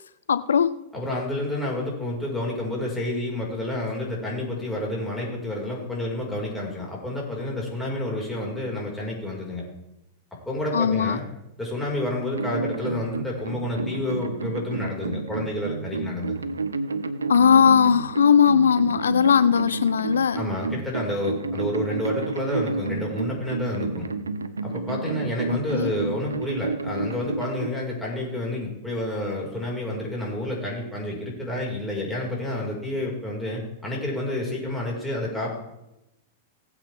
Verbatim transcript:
அப்புறம்? அப்புறம் அதிலிருந்து நான் வந்து இப்ப வந்து கவனிக்கும்போது, இந்த செய்தி மத்ததெல்லாம் வந்து இந்த தண்ணி பத்தி வரது, மழை பத்தி வரதெல்லாம் கொஞ்சம் கொஞ்சமா கவனிக்க ஆரம்பிச்சேன். அப்ப வந்து பார்த்தீங்கன்னா, இந்த சுனாமின்னு ஒரு விஷயம் வந்து நம்ம சென்னைக்கு வந்ததுங்க. அப்பவும் கூட ஆமா. பார்த்தீங்கன்னா, இந்த சுனாமி வரும்போது காலகட்டத்தில வந்து இந்த கும்பகோணம் தீ வி விபத்தும் நடந்ததுங்க. குழந்தைகள் கருகி நடந்தது. ஆ ஆமாமாமா. அதெல்லாம் அந்த வருஷம் தான் இல்ல? ஆமா. கிட்டத்தட்ட அந்த அந்த ஒரு ரெண்டு வருடத்துக்குள்ள தான் இருக்கும். ரெண்டு முன்ன பின்ன தான் இருக்கும். அப்ப பார்த்தீங்கன்னா, எனக்கு வந்து அது ஒண்ணும் புரியல. அங்க வந்து குழந்தைங்க அங்க தண்ணிக்கு வந்து இப்படி ஒரு சுனாமி வந்திருக்கு. நம்ம ஊர்ல தண்ணி பஞ்சம் இருக்குதா? இல்லையா? ஏன்னு பார்த்தீங்கன்னா, அந்த தீய வந்து அணைக்கிறதுக்கு வந்து சீக்கிரமா அணைச்சு அத காப்